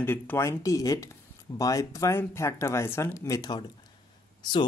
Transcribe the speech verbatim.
twenty-eight by prime factorization method. So